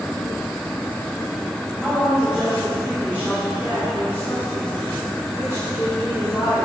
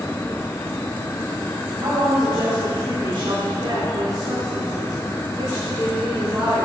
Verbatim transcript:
I want to just keep the shop there for resources, which gave me desire.